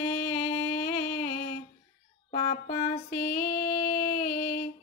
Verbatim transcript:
पापा से